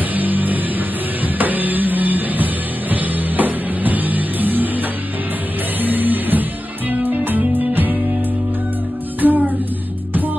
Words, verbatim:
(no speech)